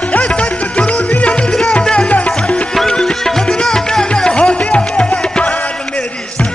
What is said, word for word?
(no speech)